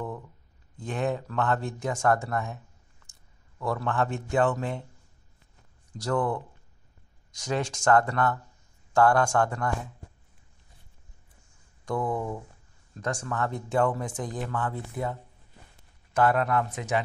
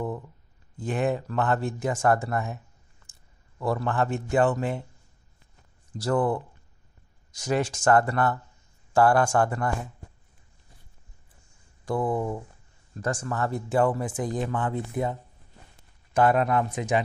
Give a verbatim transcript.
यह महाविद्या साधना है और महाविद्याओं में जो श्रेष्ठ साधना तारा साधना है, तो दस महाविद्याओं में से ये महाविद्या तारा नाम से जानी